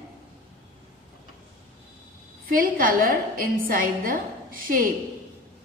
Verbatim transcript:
Fill color inside the shape.